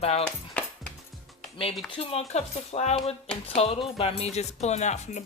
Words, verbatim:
about maybe two more cups of flour in total by me just pulling out from the